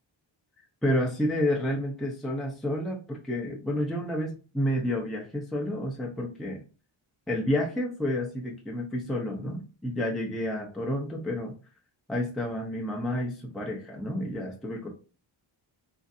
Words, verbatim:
Pero así de realmente sola, sola, porque, bueno, yo una vez medio viajé solo, o sea, porque el viaje fue así de que yo me fui solo, ¿no? Y ya llegué a Toronto, pero ahí estaban mi mamá y su pareja, ¿no? Y ya estuve con...